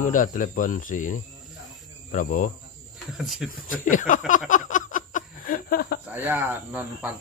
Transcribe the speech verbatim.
Udah telepon si ini Prabowo. Saya non